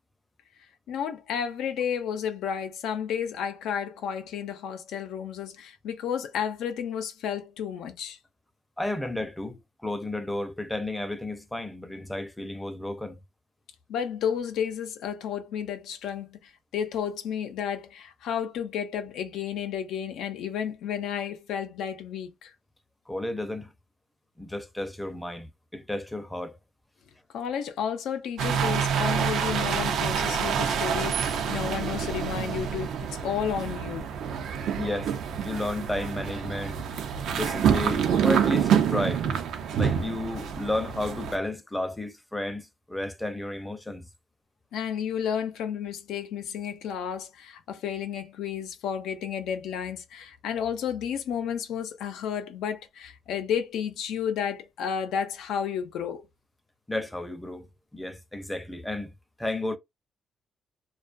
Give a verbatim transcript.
Not every day was a bright. Some days I cried quietly in the hostel rooms as- because everything was felt too much. I have done that too, closing the door, pretending everything is fine, but inside feeling was broken. But those days uh, taught me that strength. They taught me that how to get up again and again, and even when I felt like weak. College doesn't just test your mind, it tests your heart. College also teaches the responsibility. No one pauses your story. No one knows to remind you to. It's all on you. Yes, you learn time management, discipline, or at least you try. Like you learn how to balance classes, friends, rest, and your emotions. And you learn from the mistake, missing a class, a failing a quiz, forgetting a deadlines. And also these moments was a hurt, but uh, they teach you that uh, that's how you grow. That's how you grow. Yes, exactly. And thank God